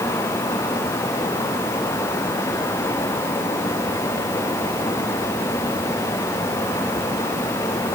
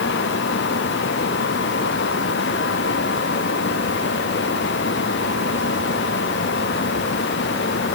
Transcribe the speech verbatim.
(no speech)